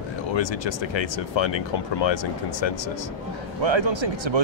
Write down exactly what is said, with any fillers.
Or is it just a case of finding compromise and consensus? Well, I don't think it's about